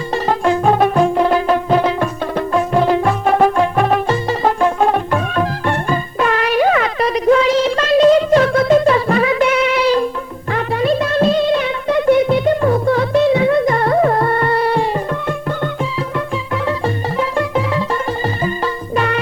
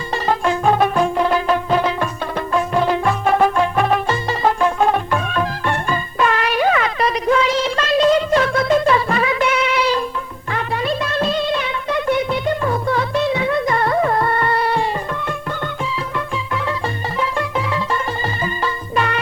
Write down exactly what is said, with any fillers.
(no speech)